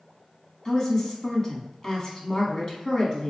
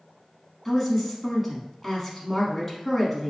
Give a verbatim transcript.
"How is Missus Thornton?" asked Margaret hurriedly.